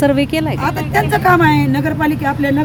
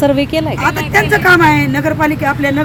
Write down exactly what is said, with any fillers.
सर्वे केलाय का? आता त्यांचं काम आहे नगरपालिका आपल्या